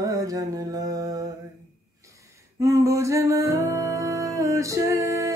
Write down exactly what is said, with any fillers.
জানলায় বোঝে না সে